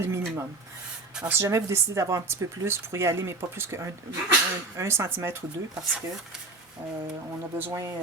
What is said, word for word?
minimum. Alors, si jamais vous décidez d'avoir un petit peu plus, vous pourriez aller, mais pas plus qu'un un, un centimètre ou deux, parce que euh, on a besoin